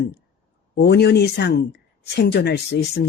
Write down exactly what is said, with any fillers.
오 년 이상 생존할 수 있습니다.